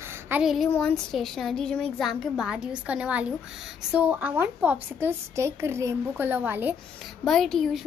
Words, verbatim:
I really want stationery जो मैं exam के बाद यूज़ करने वाली हूँ. सो I want popsicle stick rainbow colour वाले, बट यूजुअली